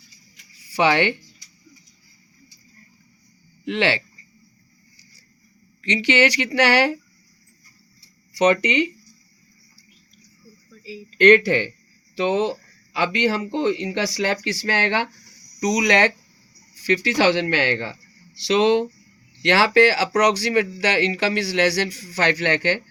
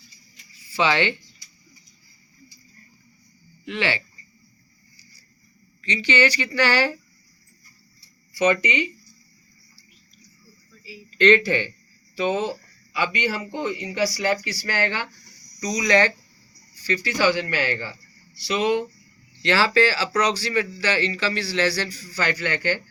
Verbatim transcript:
Five lakh. इनकी as कितना है? फोर्टी एट है। तो अभी हमको इनका स्लैब किस में आएगा? टू लैख फिफ्टी थाउजेंड में आएगा। सो so, यहाँ पे approximate the income is less than five lakh है।